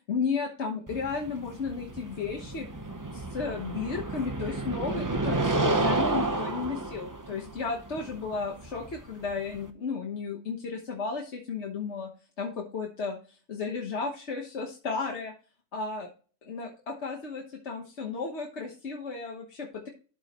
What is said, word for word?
Нет, там реально можно найти вещи с бирками, то есть новые, которые специально никто не носил. То есть я тоже была в шоке, когда я, ну, не интересовалась этим. Я думала, там какое-то залежавшее всё старое, а на оказывается, там всё новое, красивое, вообще потр